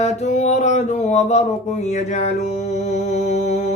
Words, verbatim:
ورعد وبرق يجعلون